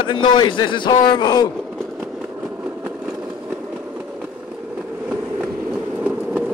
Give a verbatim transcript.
The noise, this is horrible.